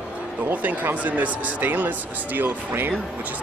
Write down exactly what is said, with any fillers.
The whole thing comes in this stainless steel frame, which is